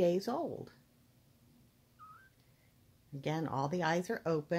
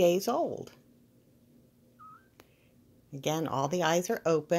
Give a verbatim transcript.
days old. Again, all the eyes are open.